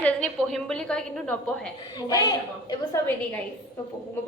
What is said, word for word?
এজনী পঢ়িম বুলি কয় কিন্তু নপঢ়ে। এইবোৰ চব এনে গাইছ নপঢ়ো।